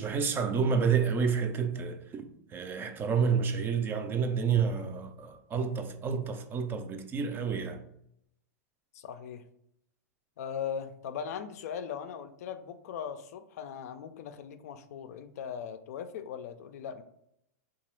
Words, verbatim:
مش بحس عندهم مبادئ قوي في حتة آه، احترام المشاهير دي. عندنا الدنيا ألطف ألطف ألطف بكتير قوي يعني. صحيح. أه طب انا عندي سؤال، لو انا قلت لك بكره الصبح انا ممكن اخليك مشهور، انت توافق ولا تقولي لا؟